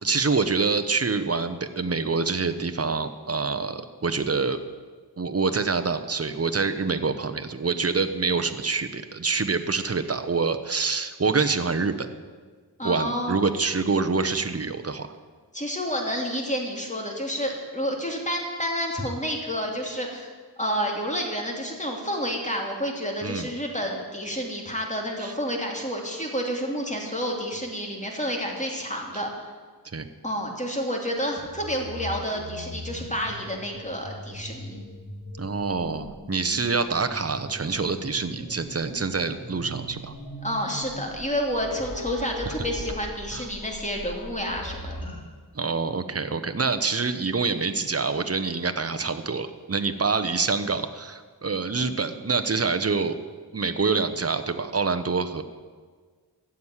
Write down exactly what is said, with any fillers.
其实我觉得去玩北呃美国的这些地方，呃，我觉得我我在加拿大，所以我在日美国旁边，我觉得没有什么区别，区别不是特别大。我我更喜欢日本玩，如果哦，如果如果是去旅游的话，其实我能理解你说的，就是如果就是单单单从那个就是呃游乐园的，就是那种氛围感，我会觉得就是日嗯本迪士尼它的那种氛围感是我去过就是目前所有迪士尼里面氛围感最强的。对。哦，就是我觉得特别无聊的迪士尼就是巴黎的那个迪士尼。哦，你是要打卡全球的迪士尼，在在正在路上是吧？嗯，是的，因为我从从小就特别喜欢迪士尼那些人物呀什么的。哦，OK OK，那其实一共也没几家，我觉得你应该打卡差不多了。那你巴黎、香港，呃，日本，那接下来就美国有两家，对吧？奥兰多和